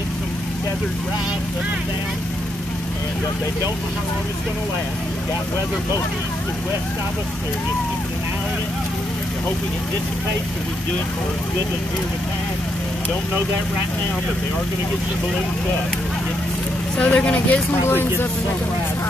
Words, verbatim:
Some feathered rides up and down, and uh, they don't know how long it's going to last. We've got weather both east and west of us. They're just keeping an eye on it. We're hoping it dissipates, so we do it for a good little period of time. Don't know that right now, but they are going to get some balloons up. So they're going to get some balloons up and they're going to stop.